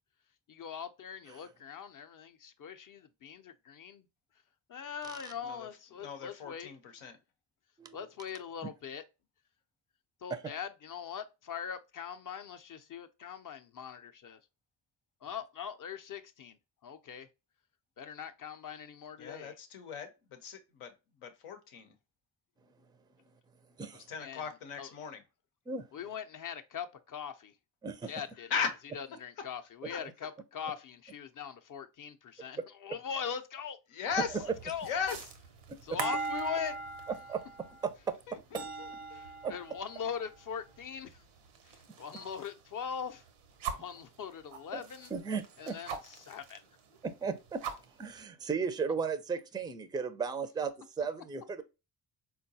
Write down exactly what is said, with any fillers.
You go out there and you look around, and everything's squishy. The beans are green. Well, you know, no, let's, let's no, they're let's fourteen percent. Wait. Let's wait a little bit. Told Dad, you know what? Fire up the combine. Let's just see what the combine monitor says. Well, no, there's sixteen. Okay, better not combine anymore today. Yeah, that's too wet. But but but fourteen. It was ten and, o'clock the next uh, morning. We went and had a cup of coffee. Dad did because he doesn't drink coffee. We had a cup of coffee and she was down to fourteen percent. Oh boy, let's go! Yes, let's go! Yes. So off we went. And one load at fourteen, one load at twelve, one load at eleven, and then seven. See, you should have went at sixteen. You could have balanced out the seven. You would have.